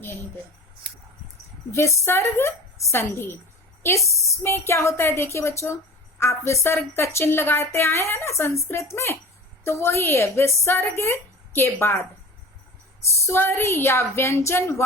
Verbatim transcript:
यहीं पे विसर्ग संधि। इसमें क्या होता है देखिए बच्चों, आप विसर्ग का चिन्ह लगाते आए हैं ना संस्कृत में, तो वही है विसर्ग के बाद स्वर या व्यंजन